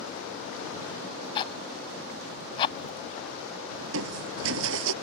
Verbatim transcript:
(no speech)